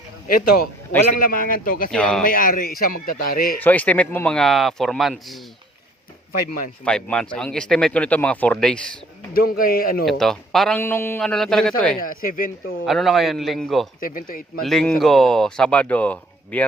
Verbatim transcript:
Ito, walang lamangan to kasi uh, ang may-ari siya magtatari. So estimate mo mga four months? five months. five months. Ang estimate ko nito mga four days. Doon kay ano? Ito. Parang nung ano lang talaga to eh. seven to ano na ngayon, linggo. seven to eight months. Linggo, Sabado, Biyernes.